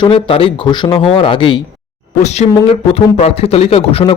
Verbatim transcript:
নির্বাচনের তারিখ ঘোষণা হওয়ার আগেই পশ্চিমবঙ্গের প্রথম প্রার্থী তালিকা ঘোষণা